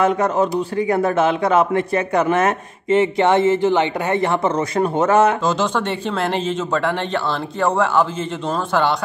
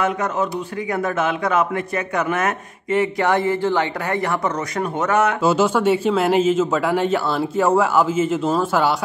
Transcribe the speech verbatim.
डालकर और दूसरी के अंदर डालकर आपने चेक करना है कि क्या ये जो लाइटर है यहाँ पर रोशन हो रहा है। तो दोस्तों देखिए मैंने ये जो बटन है ये ऑन किया हुआ है। अब ये जो दोनों सराख